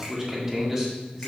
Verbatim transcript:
which contained a